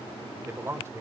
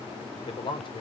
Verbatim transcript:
It belonged to me.